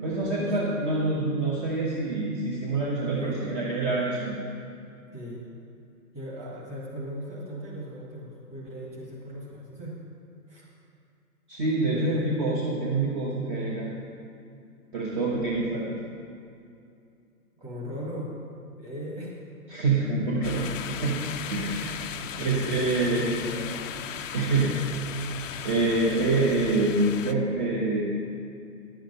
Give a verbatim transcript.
Pues no sé, o sea, no, no, no sabía si, si simula los otros, pero sí, mira que es la versión. Sí. Y ah, ¿sabes cuál me gusta bastante? El oso de anteojos. Hubiera hecho ese por los ojos. Sí, de hecho es un tipo oso, es un tipo oso que hay acá, pero es todo pequeño y flaco. Como un Rolo. Eh, Como un rolo. Este, eh, eh, eh,